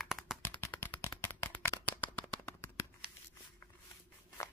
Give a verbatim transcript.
(no speech)